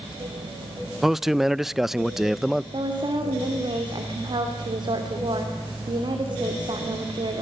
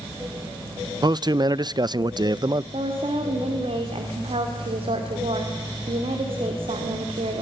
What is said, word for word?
Those two men are discussing what day of the month. Though assailed in many ways and compelled to resort to war, the United States sat no material